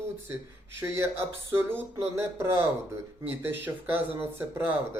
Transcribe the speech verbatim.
Конституції, що є абсолютно неправдою. Ні, те, що вказано, це правда.